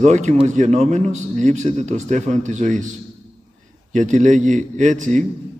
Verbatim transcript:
δόκιμος γενόμενος λείψετε το στέφανο της ζωής. Γιατί λέγει έτσι,